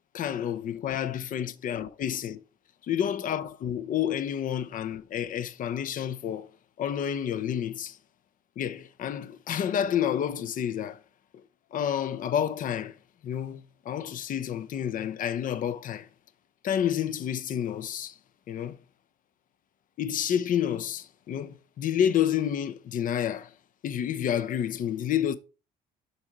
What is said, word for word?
kind of require different pacing. So you don't have to owe anyone an explanation for honoring your limits. Yeah, and another thing I would love to say is that um, about time. You know, I want to say some things I, I know about time. Time isn't wasting us. You know, it's shaping us. You know, delay doesn't mean denial. If you if you agree with me, delay does